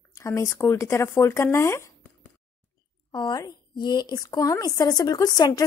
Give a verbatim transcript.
हमें इसको उल्टी तरफ फोल्ड करना है और ये इसको हम इस तरह से बिल्कुल सेंटर